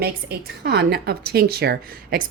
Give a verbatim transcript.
makes a ton of tincture.